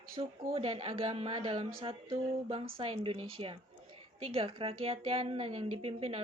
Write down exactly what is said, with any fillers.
suku, dan agama dalam satu bangsa Indonesia. Tiga. Kerakyatan yang dipimpin oleh